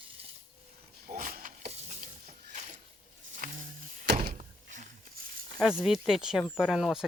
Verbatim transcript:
А звідти чим переносить?